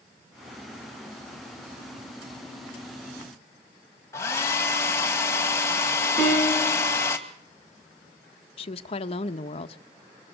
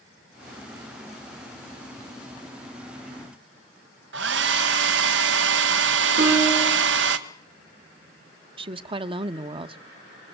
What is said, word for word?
She was quite alone in the world.